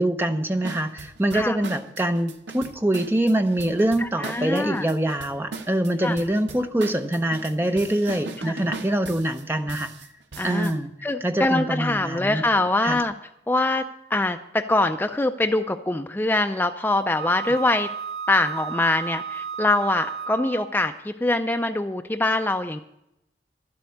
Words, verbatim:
ดูกันใช่ไหมคะ มันคก็่จะเป็นะ แบบการพูดคุยที่มันมีเรื่องต่อไปได้อีกยา าว ๆ อะ เออ มันคจะ่มีะ เรื่องพูดคุยสนทนากันได้เรื่อย ๆ คใน่ะ ขณะที่เราดูหนังกันน่ะค่ะ อา อา คือก็จะกเป็ำนปรลังจะะมาถณามนั้น เลยค่ะว่า ค่ะ ว่า อ่า แต่ก่อนก็คือไปดูกับกลุ่มเพื่อน แล้วพอแบบว่าด้วค่ะ ยวัยต่างออกมาเนี่ย เราอะก็มีโอกาสที่เพื่อนได้มาดูที่บ้านเรา อย่าง